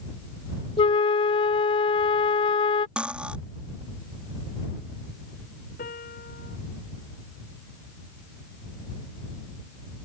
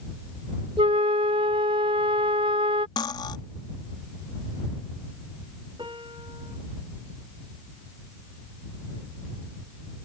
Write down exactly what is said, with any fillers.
(no speech)